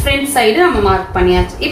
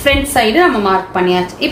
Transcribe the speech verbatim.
Front side நம்ம mark பண்ணியாச்சு.